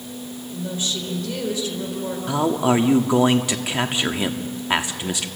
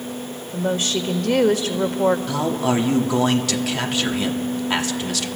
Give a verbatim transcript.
The most she can do is to report... How are you going to capture him? Asked Mister